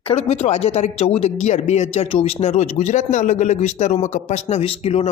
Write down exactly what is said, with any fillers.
ખેડૂત મિત્રો, આજે તારીખ ચૌદ અગિયાર બે હજાર ચોવીસના રોજ ગુજરાતના અલગ અલગ વિસ્તારોમાં કપાસના વીસ કિલોના